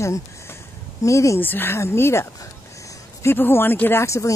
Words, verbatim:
and meetings, uh, meetup. People who want to get actively